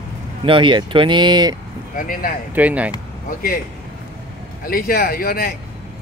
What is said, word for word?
No, here. twenty... twenty-nine. twenty-nine. Okay. Alicia, you're next.